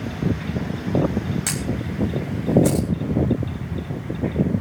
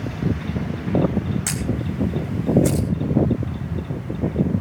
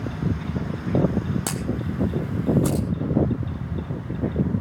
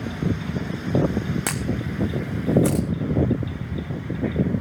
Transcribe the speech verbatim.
(no speech)